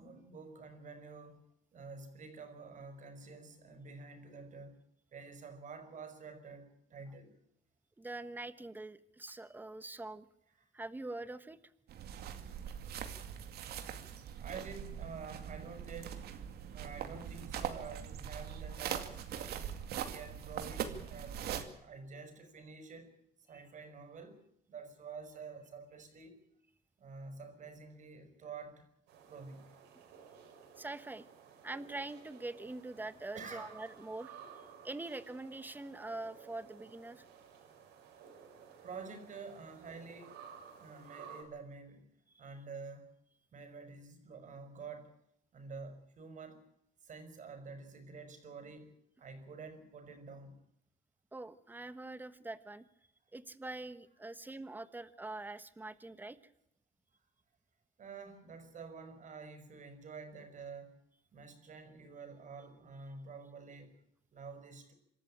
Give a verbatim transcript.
book, and when you uh, speak of uh, conscience uh, behind to that uh, pages of what was that uh, title. The Nightingale so- uh, song. Have you heard of it? I did. Uh, I don't did. Uh, I don't think so. Uh, to have that uh, yet throw it uh, through. I just finished sci-fi novel that was uh, surprisingly, uh, surprisingly thought-provoking. Sci fi. I'm trying to get into that uh, genre more. Any recommendation uh, for the beginner? Project uh, highly uh, Mary the May and uh, Mayweather is uh, God and uh, humor science are that is a great story. I couldn't put it down. Oh, I have heard of that one. It's by uh, same author uh, as Martin, right? Uh, that's the one. Uh, if you enjoyed that uh, Mastran, you will all uh, probably love this too.